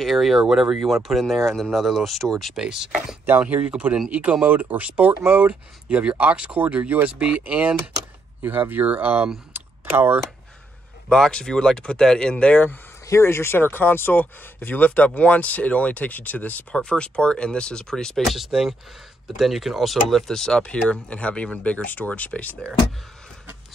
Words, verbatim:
area or whatever you want to put in there, and then another little storage space. Down here, you can put in eco mode or sport mode. You have your aux cord, your U S B, and you have your um, power box if you would like to put that in there. Here is your center console. If you lift up once, it only takes you to this part, first part, and this is a pretty spacious thing. But then you can also lift this up here and have even bigger storage space there.